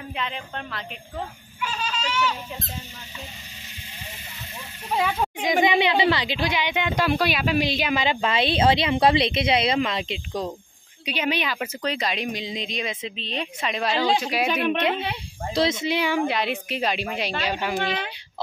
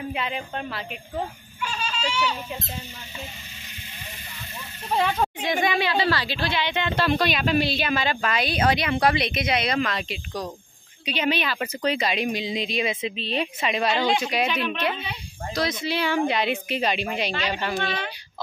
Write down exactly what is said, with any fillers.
हम जा रहे हैं ऊपर मार्केट को, तो चलने चलते हैं मार्केट। जैसे हम यहाँ पे मार्केट को जा रहे थे तो हमको यहाँ पे मिल गया हमारा भाई, और ये हमको अब लेके जाएगा मार्केट को, क्योंकि हमें यहाँ पर से कोई गाड़ी मिल नहीं रही है। वैसे भी ये साढ़े बारह हो चुका है दिन के, तो इसलिए हम जा रहे इसकी गाड़ी में जाएंगे अब हम ये।